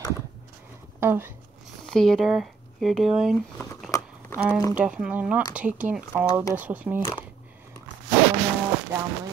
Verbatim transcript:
of theater you're doing. I'm definitely not taking all of this with me. I'm gonna narrow it down later.